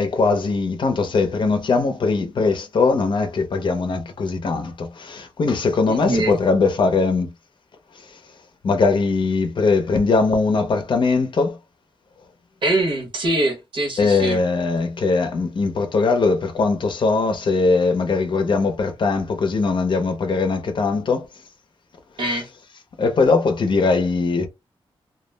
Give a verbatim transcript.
è quasi, tanto se prenotiamo pri- presto non è che paghiamo neanche così tanto. Quindi secondo me si E- potrebbe fare, magari pre- prendiamo un appartamento Mm, sì, sì, sì, sì. eh, che in Portogallo, per quanto so, se magari guardiamo per tempo così non andiamo a pagare neanche tanto. Mm. E poi dopo ti direi.